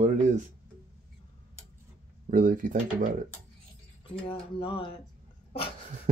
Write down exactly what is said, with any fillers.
what it is. Really, if you think about it. Yeah, I'm not.